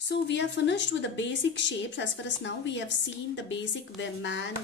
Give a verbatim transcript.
So we are finished with the basic shapes. As far as now we have seen the basic man,